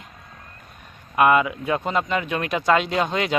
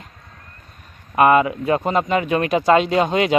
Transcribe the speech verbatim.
আর যখন আপনার জমিটা চাষ দেওয়া হয়ে যাবে